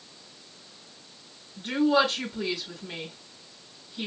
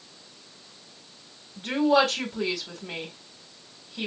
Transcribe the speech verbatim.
Do what you please with me, he